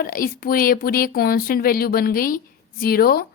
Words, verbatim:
इस पूरी ये पूरी एक कांस्टेंट वैल्यू बन गई ज़ीरो